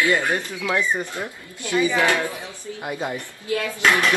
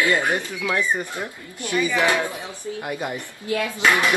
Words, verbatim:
Yeah, this is my sister. She's uh, hi guys. Yes.